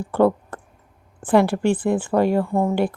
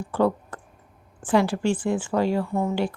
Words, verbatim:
crook centerpieces for your home decor.